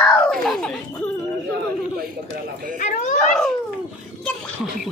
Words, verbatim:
Aduh.